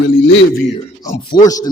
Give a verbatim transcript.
really live here. I'm forced to